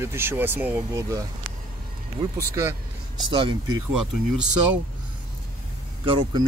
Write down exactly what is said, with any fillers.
две тысячи восьмого года выпуска. Ставим перехват универсал. Коробка